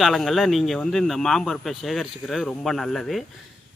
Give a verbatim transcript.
காலங்களில் நீங்கள் வந்து இந்த மாம்பருப்பை சேகரிச்சுக்கிறது ரொம்ப நல்லது.